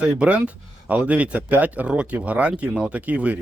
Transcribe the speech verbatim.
цей бренд, але дивіться, п'ять років гарантії на отакий виріб.